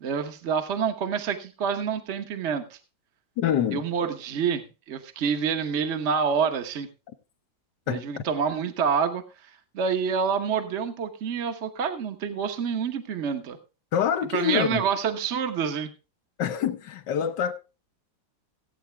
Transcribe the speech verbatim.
Ela falou, não, come essa aqui que quase não tem pimenta. Hum. Eu mordi, eu fiquei vermelho na hora, assim. Eu tive que tomar muita água. Daí ela mordeu um pouquinho e ela falou, cara, não tem gosto nenhum de pimenta. Claro que pra mim não. Era um negócio absurdo, assim. Ela tá